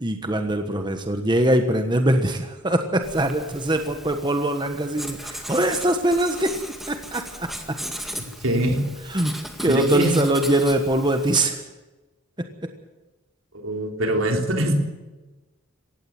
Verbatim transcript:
Y cuando el profesor llega y prende el ventilador, sale ese poco de polvo blanco así. ¡Oh, estas pelas que! ¿Qué? Quedó todo el salón lleno de polvo de tiza. Uh, pero bueno,